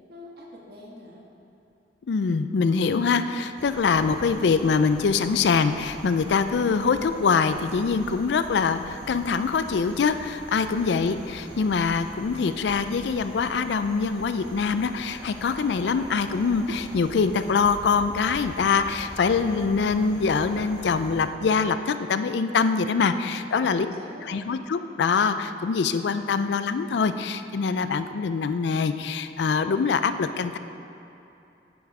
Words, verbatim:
Ừm, mình hiểu ha. Tức là một cái việc mà mình chưa sẵn sàng mà người ta cứ hối thúc hoài thì dĩ nhiên cũng rất là căng thẳng, khó chịu chứ, ai cũng vậy. Nhưng mà cũng thiệt ra với cái văn hóa Á Đông, văn hóa Việt Nam đó, hay có cái này lắm, ai cũng nhiều khi người ta lo con cái người ta phải nên vợ nên chồng, lập gia lập thất người ta mới yên tâm vậy đó mà. Đó là lý do người ta hay hối thúc, đó, cũng vì sự quan tâm, lo lắng thôi, cho nên là bạn cũng đừng nặng nề. Ờ, đúng là áp lực căng thẳng